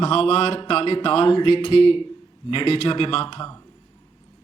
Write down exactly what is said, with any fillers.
হাওয়ার তালে তাল রেখে নেড়ে যাবে মাথা।